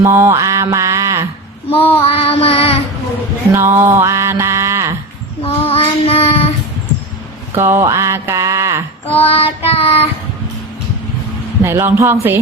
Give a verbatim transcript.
มออามามออามานออานานออานากออากากออากาไหนลองท่องสิ